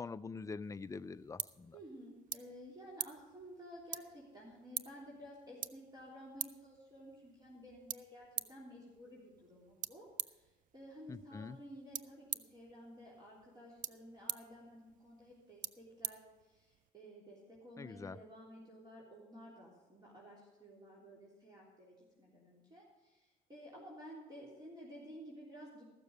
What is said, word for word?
Sonra bunun üzerine gidebiliriz aslında. Hı hı. Eee, yani, aslında gerçekten, hani, ben de biraz esnek davranmaya çalışıyorum çünkü, hani, benim de gerçekten mecburi bir durumum bu. Eee, Hı hani, sağ hı. olsun yine tabii ki çevremde arkadaşlarım ve ailem, hani, bu konuda hep destekler. Eee, destek Ne olmaya da güzel. devam ediyorlar. Onlar da aslında araştırıyorlar böyle seyahatlere gitmeden önce. Eee, ama ben de senin de dediğin gibi biraz